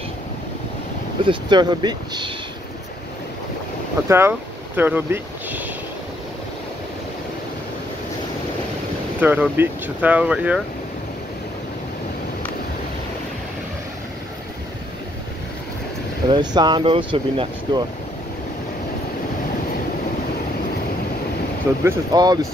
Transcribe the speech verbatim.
This is Turtle Beach Hotel, Turtle Beach. Turtle Beach Hotel right here. And then Sandals should be next door. So this is all the